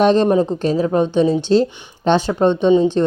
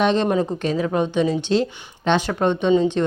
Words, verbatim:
అలాగే మనకు కేంద్ర ప్రభుత్వం నుంచి రాష్ట్ర ప్రభుత్వం నుంచి